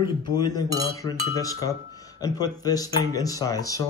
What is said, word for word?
already boiling water into this cup and put this thing inside. So